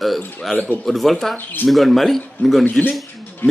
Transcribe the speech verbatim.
à l'époque de Volta mi ngi woon Mali mi ngi woon Guinée